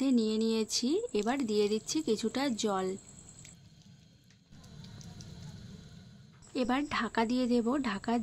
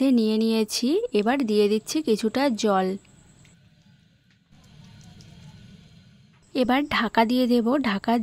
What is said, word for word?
নিয়ে নিয়েছি। এবার দিয়ে দিচ্ছি কিছুটা জল। এবার ঢাকা দিয়ে দেব। ঢাকা